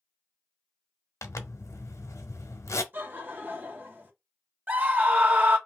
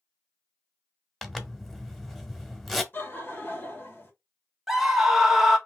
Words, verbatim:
(no speech)